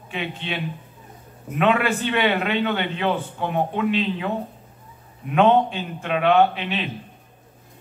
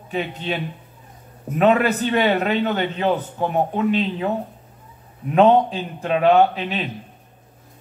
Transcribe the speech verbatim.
que quien no recibe el reino de Dios como un niño, no entrará en él.